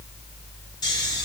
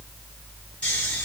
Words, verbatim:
(no speech)